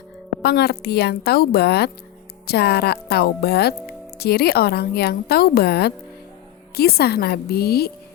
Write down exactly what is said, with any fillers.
pengertian taubat, cara taubat, ciri orang yang taubat, kisah Nabi,